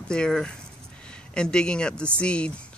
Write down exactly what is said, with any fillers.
there and digging up the seed